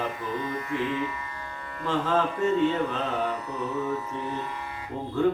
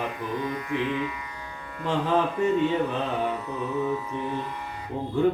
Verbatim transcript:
போற்றி மகா பெரியவா போற்றி. ஓம் குரு